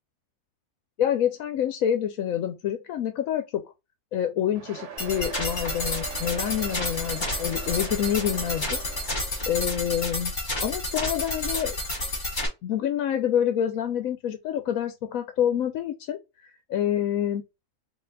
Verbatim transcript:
Ya, geçen gün şeyi düşünüyordum, çocukken ne kadar çok, eee, oyun çeşitliliği vardı, hani, neler neler oynardık, böyle, eve girmeyi bilmezdik. Emm, ama sonra da, hani, bugünlerde, böyle, gözlemlediğim çocuklar o kadar sokakta olmadığı için, eee